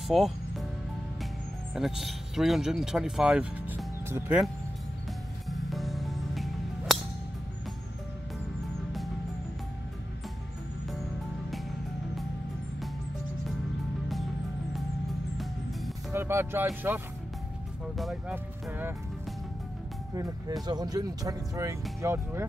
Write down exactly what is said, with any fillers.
four, and it's three hundred twenty-five to the pin. Not a bad drive shot. How was I like that? Uh, pin is one hundred twenty-three yards away.